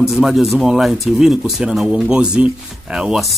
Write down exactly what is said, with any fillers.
Mtazamaji wa Zuma Online T V ni kuhusiana na uongozi uh, wa